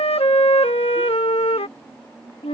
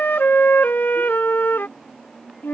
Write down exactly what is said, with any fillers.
(no speech)